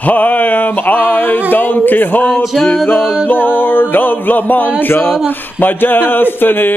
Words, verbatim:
I am I, Don Quixote, the Lord of La Mancha, my destiny